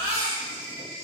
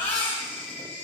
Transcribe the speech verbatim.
(no speech)